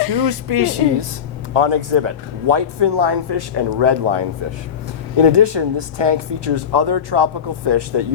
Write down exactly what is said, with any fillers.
Two species on exhibit, whitefin lionfish and red lionfish. In addition, this tank features other tropical fish that